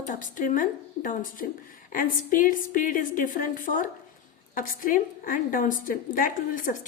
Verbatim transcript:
upstream and downstream. And speed, speed is different for upstream and downstream. That we will substitute.